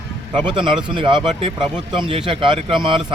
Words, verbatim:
ప్రభుత్వం నడుస్తుంది కాబట్టి ప్రభుత్వం చేసే కార్యక్రమాలు